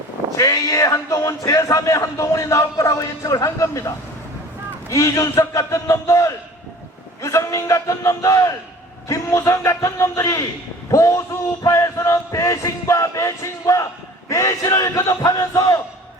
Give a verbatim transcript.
제이의 한동훈, 제삼의 한동훈이 나올 거라고 예측을 한 겁니다. 이준석 같은 놈들, 유승민 같은 놈들, 김무성 같은 놈들이 보수 우파에서는 배신과 매신과 매신을 거듭하면서